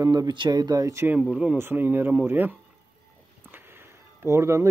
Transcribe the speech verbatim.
Yanında bir çay daha içeyim burada. Ondan sonra inerim oraya. Oradan da